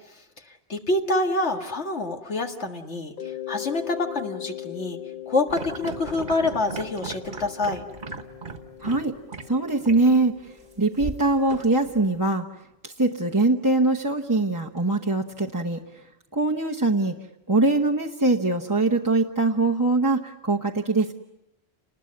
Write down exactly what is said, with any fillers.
リピーターやファンを増やすために、始めたばかりの時期に効果的な工夫があればぜひ教えてください。はい、そうですね。リピーターを増やすには、季節限定の商品やおまけをつけたり、購入者にお礼のメッセージを添えるといった方法が効果的です。